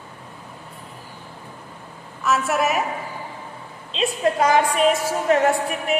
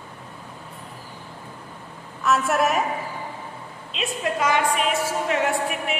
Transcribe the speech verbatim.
answer है इस प्रकार से सुव्यवस्थित